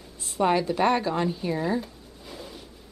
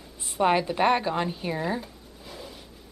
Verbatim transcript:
slide the bag on here.